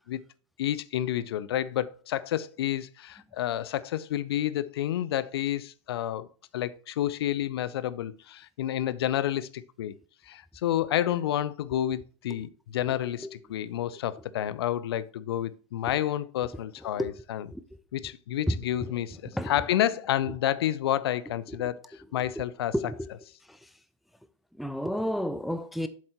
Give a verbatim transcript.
with each individual, right? But success is uh, success will be the thing that is uh, like socially measurable in in a generalistic way. So I don't want to go with the generalistic way. Most of the time I would like to go with my own personal choice, and which which gives me s- happiness, and that is what I consider myself as success. Oh, okay.